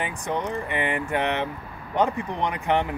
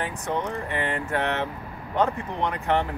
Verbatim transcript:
Solar, and um, a lot of people want to come and